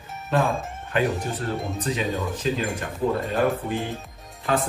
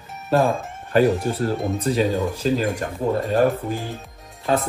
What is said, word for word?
那还有就是我们之前有先前有讲过的 L F 一，它是